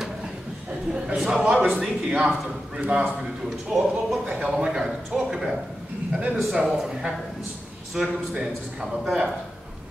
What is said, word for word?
And so I was thinking after Ruth asked me to do a talk, well, what the hell am I going to talk about? And then, as so often happens, circumstances come about.